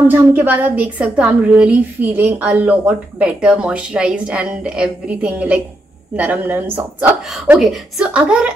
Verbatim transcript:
जम के बाद आप देख सकते हो I am really feeling a lot better, moisturised and everything, like नरम नरम सॉफ्ट सॉफ्ट। ओके, सो अगर